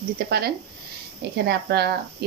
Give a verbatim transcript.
দিতে পারেন। এখানে আপনারা